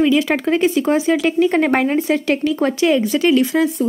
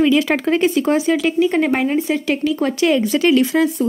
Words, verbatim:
video start કરીએ કે sequential technique અને બાઇનરી સર્ચ ટેકનિક વચ્ચે એક્ઝેક્ટલી ડિફરન્સ શું